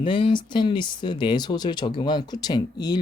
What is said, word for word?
는 스테인리스 내솥을 적용한 쿠첸 이백십일